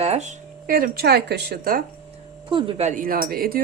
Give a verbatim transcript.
Yarım çay kaşığı da pul biber ilave ediyorum.